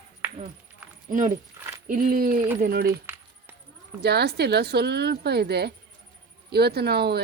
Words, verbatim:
ನೋಡಿ ಇಲ್ಲಿ ಇದೆ ನೋಡಿ, ಜಾಸ್ತಿ ಇಲ್ಲ, ಸ್ವಲ್ಪ ಇದೆ. ಇವತ್ತು ನಾವು